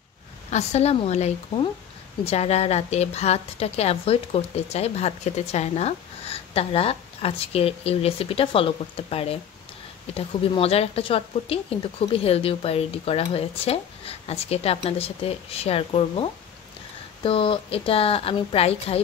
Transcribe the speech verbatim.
আসসালামু আলাইকুম। যারা রাতে ভাতটাকে অ্যাভয়েড করতে চায়, ভাত খেতে চায় না, তারা আজকের এই রেসিপিটা ফলো করতে পারে। এটা খুবই মজার একটা চটপটি, কিন্তু খুবই হেলদি উপায়ে রেডি করা হয়েছে। আজকে এটা আপনাদের সাথে শেয়ার করব। তো এটা আমি প্রায় খাই,